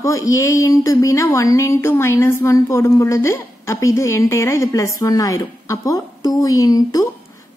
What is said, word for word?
அப்போ a into b na one into minus one போடும் பொழுது அப்ப இது என்டையரா இது plus one ஆயிரும். அப்போ two into